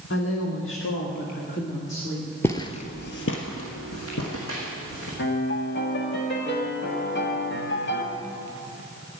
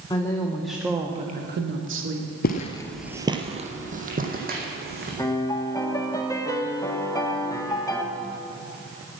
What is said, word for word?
I lay on my straw, but I could not sleep.